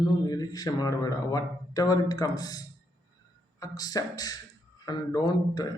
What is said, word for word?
ನಿರೀಕ್ಷೆ ಮಾಡಬೇಡ. What ever it comes, accept and don't